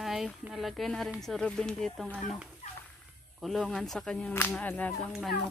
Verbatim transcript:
ay nalagay na rin si Ruben ditong ano, kulungan sa kanyang mga alagang manok.